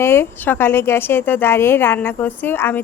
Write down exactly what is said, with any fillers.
সকালে গ্যাসে তো দাঁড়িয়ে রান্না করছি। আমি